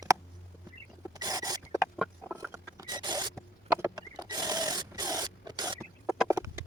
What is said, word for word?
(no speech)